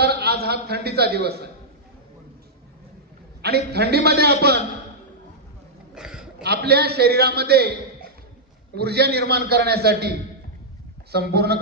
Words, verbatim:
आज हा थंडीचा दिवस आहे आणि थंडीमध्ये आपण आपल्या शरीरामध्ये ऊर्जा निर्माण करण्यासाठी संपूर्ण